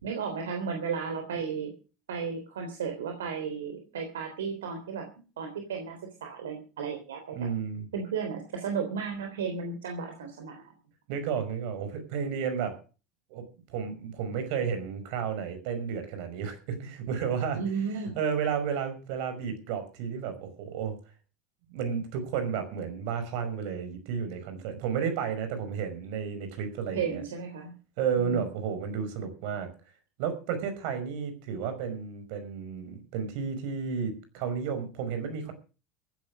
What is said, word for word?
นึกออกไหมคะเหมือนเวลาเราไปไปคอนเสิร์ตหรือว่าไปไปปาร์ตี้ตอนที่แบบตอนที่เป็นนักศึกษาเลยอะไรอย่างเงี้ยไปอืกับมเพื่อนๆอะจะสนุกมากนะเพลงมันจังหวะสนุกสนานนึกออกนึกออกโอ้เพเพลงดีเอ็มแบบโอ้ผมผมไม่เคยเห็นคราวไหนเต้นเดือดขนาดนี้เหมือนว่าอืเออมเวลาเวลาเวลาบีทดรอปทีนี่แบบโอ้โหมันทุกคนแบบเหมือนบ้าคลั่งไปเลยที่อยู่ในคอนเสิร์ตผมไม่ได้ไปนะแต่ผมเห็นในในคลิปอะไรอเห็นย่างเงี้ยใช่ไหมคะเอออืมันแบบมโอ้โหมันดูสนุกมากแล้วประเทศไทยนี่ถือว่าเป็นเป็นเป็นที่ที่เขานิยมผมเห็นมันมี